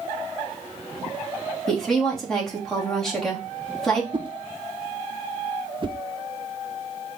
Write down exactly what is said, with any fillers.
Beat three whites of eggs with pulverised sugar. Flame.